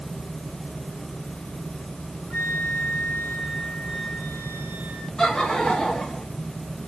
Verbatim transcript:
(no speech)